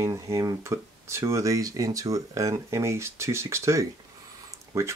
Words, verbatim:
Him put two of these into an M E two sixty-two, which